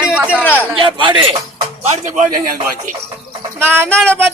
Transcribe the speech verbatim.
பாடு பாடுத்து போச்சு போச்சு நான்